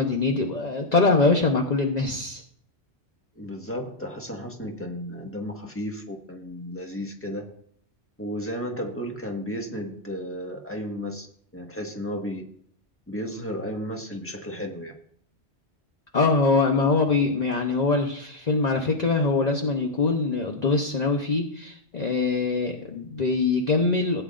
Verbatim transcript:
دنيتي بقى طالع يا باشا مع كل الناس. بالظبط، حسن حسني كان دمه خفيف وكان لذيذ كده، وزي ما انت بتقول كان بيسند آه، اي ممثل، يعني تحس ان هو بي بيظهر اي ممثل بشكل حلو يعني. اه هو ما هو بي يعني هو الفيلم على فكرة هو لازم أن يكون الدور الثانوي فيه آه، بيجمل